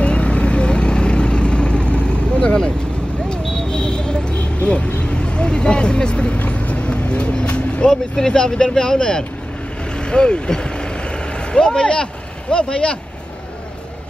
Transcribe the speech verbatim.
দেখা নাই ओ मिस्त्री साहब इधर पे आओ ना यार। ओ भैया ओ भैया